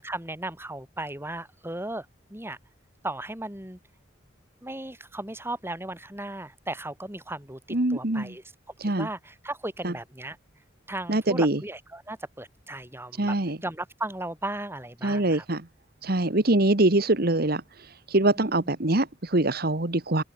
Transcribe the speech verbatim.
คำแนะนำเขาไปว่า "เออ เนี่ย ต่อให้มัน ไม่ เขาไม่ชอบแล้วในวันข้างหน้า แต่เขาก็มีความรู้ตอิืดตัวไป" ม ส ผมๆ คคิด่ะ ว่า ถ้าคุยกัคน่ะ แบบเนี้ย ทางผน่าจูะดหลักี ผู้ใหญ่ก็น่าจะเปิดใจยอมใชแบบ ่ ยอมรับฟังเราบ้าง อะไรใชบ้่างครับ เลยค่ะ ใช่ วิธีนี้ดีที่สุดเลยล่ะ คิดว่าต้องเอาแบบเนี้ยไปคุยกับเขาดีกว่า